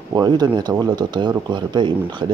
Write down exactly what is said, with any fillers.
وأيضا يتولد التيار الكهربائي من خلال